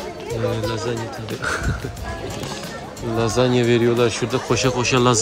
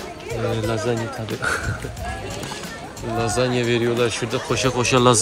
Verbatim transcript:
Ee, lazanya tadı. Lazanya veriyorlar şurada, koşa koşa lazanya.